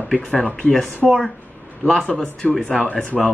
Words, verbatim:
Big fan of P S four. Last of Us two is out as well.